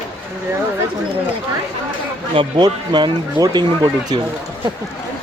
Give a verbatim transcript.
boat man போட்டிங்னு போட்டு வச்சு